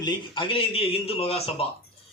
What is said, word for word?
league, அகில இந்திய இந்து மகாசபா